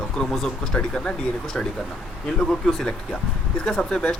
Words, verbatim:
Chromosome को study करना, DNA को स्टडी करना। इन लोगों को क्यों सिलेक्ट किया? इसका सबसे बेस्ट